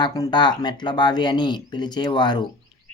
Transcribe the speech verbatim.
కుంట మెట్ల బావి అని పిలిచేవారు.